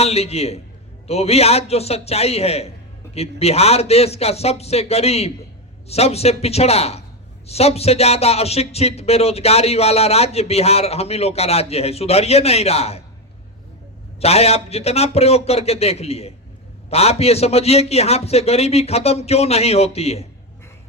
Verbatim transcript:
लीजिए तो भी आज जो सच्चाई है कि बिहार देश का सबसे गरीब, सबसे पिछड़ा, सबसे ज्यादा अशिक्षित, बेरोजगारी वाला राज्य बिहार हम ही लोग का राज्य है। सुधरिए नहीं रहा है, चाहे आप जितना प्रयोग करके देख लिए। तो आप ये समझिए कि यहाँ से गरीबी खत्म क्यों नहीं होती है।